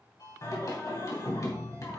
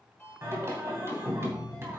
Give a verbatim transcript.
(no speech)